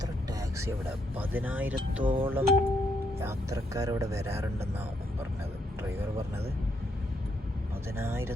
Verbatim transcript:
എത്ര ടാക്സി അവിടെ, പതിനായിരത്തോളം യാത്രക്കാരവിടെ വരാറുണ്ടെന്നാണ് പറഞ്ഞത്, ഡ്രൈവർ പറഞ്ഞത്. പതിനായിരം